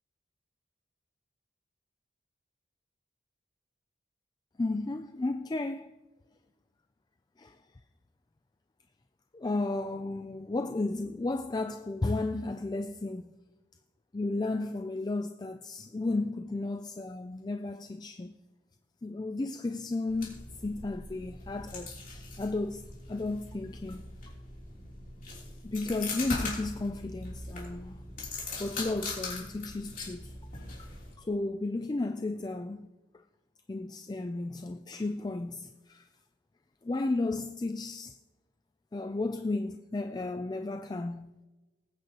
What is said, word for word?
Mm-hmm. Okay. Um, what is what's that one hard lesson you learned from a loss that wound could not um, never teach you? You know, this question sits at the heart of adult adult thinking because wound teaches confidence, um, but loss um, teaches truth. So we'll be looking at it um, in um, in some few points. Why loss teaches um, what wind ne- um, never can.